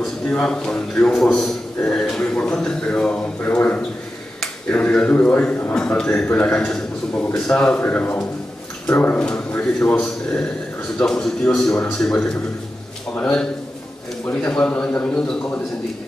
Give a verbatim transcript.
Positiva, con triunfos eh, muy importantes, pero, pero bueno, era un rival duro hoy, además parte después la cancha se puso un poco pesada, pero, pero bueno, como dijiste vos, eh, resultados positivos y bueno, sí, vuelta camino. Juan Manuel, volviste a jugar noventa minutos, ¿cómo te sentiste?